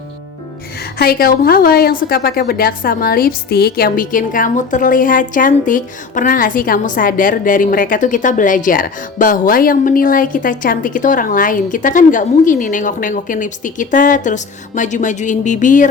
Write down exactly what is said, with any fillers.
Hai kaum hawa yang suka pakai bedak sama lipstick yang bikin kamu terlihat cantik. Pernah gak sih kamu sadar dari mereka tuh kita belajar bahwa yang menilai kita cantik itu orang lain. Kita kan gak mungkin nih nengok-nengokin lipstick kita terus maju-majuin bibir